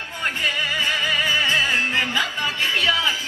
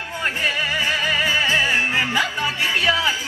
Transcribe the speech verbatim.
(no speech)